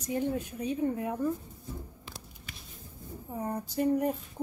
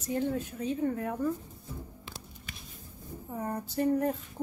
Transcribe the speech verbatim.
beschrieben werden. Äh, ziemlich gut.